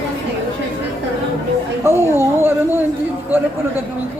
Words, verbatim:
Oo, alam mo, hindi ko alam kung nagagawin ko.